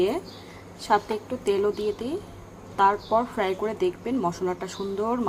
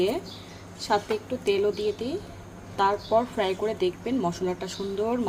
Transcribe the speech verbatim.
দিয়ে সাথে একটু তেলও দিয়ে দিই, তারপর ফ্রাই করে দেখবেন মশলাটা সুন্দর